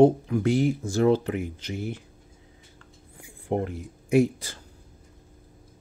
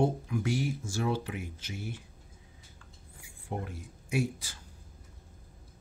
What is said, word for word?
B zero three G forty-eight.